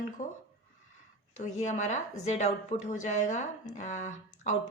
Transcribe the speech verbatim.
को, तो ये हमारा Z आउटपुट हो जाएगा। आउटपुट